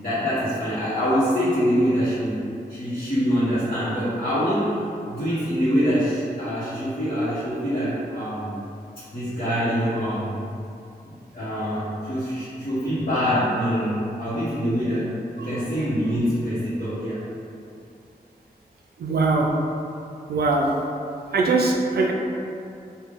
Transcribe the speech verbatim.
that that is fine. I, I will say it in a way that she would she she will understand, but I won't do it in a way that she, uh, she should feel uh, she will feel like um this guy, you know, um uh she'll, she'll feel bad. No, no, no. I'll do it in a way that we can still relate, we can still talk. Yeah. Wow. Wow. I just I,